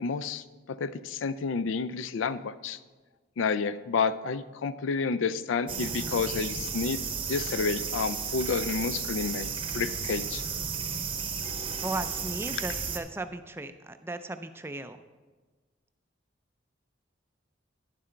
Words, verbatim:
most pathetic sentence in the English language. Nadia, but I completely understand it because I sneezed yesterday and put a muscle in my ribcage. What, sneeze? That's that's a betray. uh, That's a betrayal.